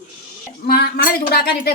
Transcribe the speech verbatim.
മണൽ ചൂടാക്കാൻ ഇട്ട്